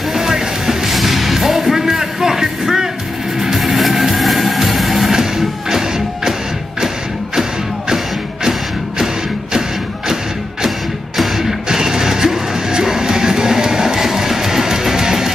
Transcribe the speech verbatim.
Open that fucking pit!